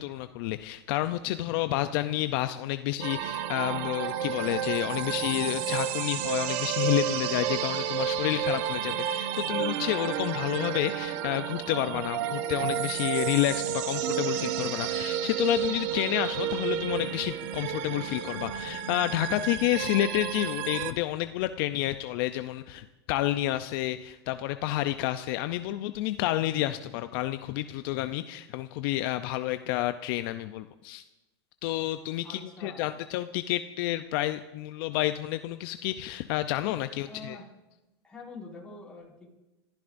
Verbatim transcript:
তুলনা করলে। কারণ হচ্ছে ধরো বাস জার্নি বাস অনেক বেশি আম কি বলে যে অনেক বেশি ঝাঁকুনি হয়, অনেক বেশি হেলে দুলে যায় যে কারণে তোমার শরীর খারাপ হয়ে যাবে। তো তুমি হচ্ছে ওরকম ভালোভাবে আ ঘুরতে পারবা না। ঘুরতে অনেক বেশি রিল্যাক্সড বা কমফোর্টেবল ফিল করবা না। সে তুলনায় তুমি যদি ট্রেনে আসো তাহলে তুমি অনেক বেশি কমফোর্টেবল ফিল করবা। আ ঢাকা থেকে সিলেটের যে রুট, এই রুটে অনেকগুলা ট্রেন ইয়ে চলে, যেমন কালনি আছে, তারপরে পাহাড়িকা আছে। আমি বলবো তুমি কালনি দিয়ে আসতে পারো। কালনি খুবই দ্রুতগামী এবং খুবই আ ভালো একটা ট্রেন আমি বলবো। তো তুমি কি আচ্ছা। হচ্ছে জানতে চাও টিকেটের প্রাইস মূল্য বা এই ধরনের কোনো কিছু কি আ জানো নাকি হচ্ছে? আহ হ্যাঁ বন্ধু দেখো,